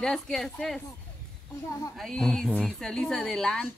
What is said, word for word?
Veas qué haces. Ahí, si salís adelante.